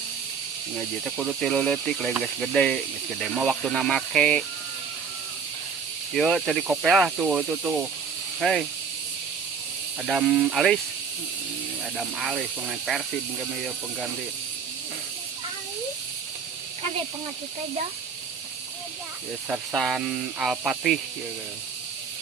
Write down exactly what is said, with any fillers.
ngaji teh kudu tilu leutik lain geus gede geus gede mah waktuna make yeuh tadi kopeah tuh itu tuh hei Adam Alis Adam Alis pemain Persib kami ya pengganti ada pengganti Peda ya Sersan Al-Fatih ya.